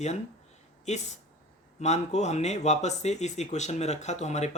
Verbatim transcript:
N. इस मान को हमने वापस से इस इक्वेशन में रखा तो हमारे पास